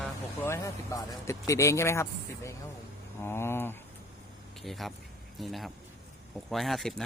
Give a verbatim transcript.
หกร้อยห้าสิบบาทครับติดติดเองใช่ไหมครับติดเองครับผมอ๋อโอเคครับนี่นะครับหกร้อยห้าสิบนะ